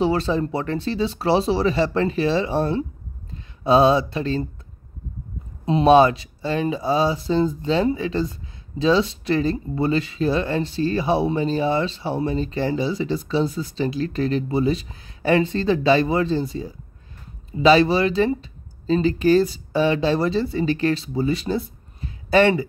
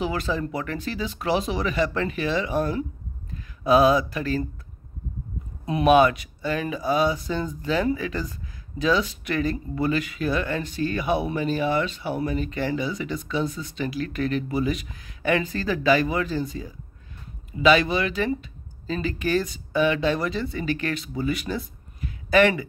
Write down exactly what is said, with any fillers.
crossovers are important. See, this crossover happened here on uh, thirteenth March, and uh, since then it is just trading bullish here. And see how many hours, how many candles it is consistently traded bullish. And see the divergence here. Divergent indicates uh, divergence indicates bullishness, and